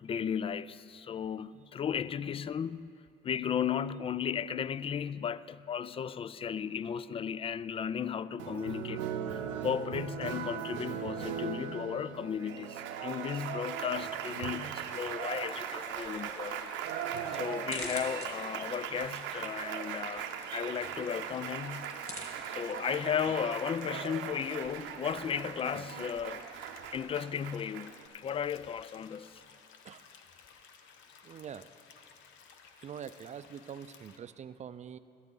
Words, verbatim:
daily lives. So, through education, we grow not only academically but also socially, emotionally, and learning how to communicate, cooperate, and contribute positively to our communities. In this broadcast, we will explore why education is important. So, we have uh, our guest, uh, and uh, I would like to welcome him. So, I have uh, one question for you. What's make a class uh, interesting for you? What are your thoughts on this? Yeah, you know, a class becomes interesting for me